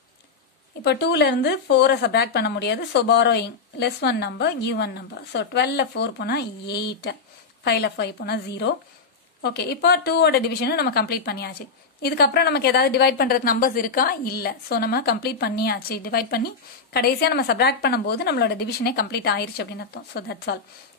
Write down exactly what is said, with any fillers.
இப்போ two ல இருந்து four subtract பண்ண முடியாது. So borrowing less one number give one number. So twelve ல four போனா eight, five ல five போனா zero. Okay, இப்போ two ஓட டிவிஷன் நம்ம கம்ப்ளீட் பண்ணியாச்சு. இதுக்கு அப்புறம் நமக்கு ஏதாவது டிவைட் பண்றதுக்கு நம்பர்ஸ் இருக்கா? இல்ல. சோ நம்ம கம்ப்ளீட் பண்ணியாச்சு. டிவைட் பண்ணி கடைசியா நம்ம சப்ட்ராக்ட் பண்ணும்போது நம்மளோட டிவிஷனே கம்ப்ளீட் ஆயிருச்சு அப்படினு அர்த்தம். So that's all.